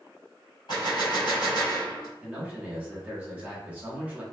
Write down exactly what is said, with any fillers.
The notion is that there's exactly so much like